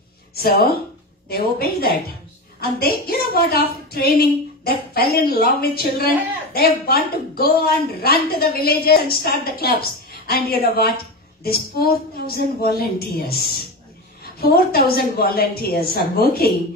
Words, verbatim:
So they obeyed that. And they, you know what, after training, they fell in love with children. They want to go and run to the villages and start the clubs. And you know what? These four thousand volunteers, four thousand volunteers are working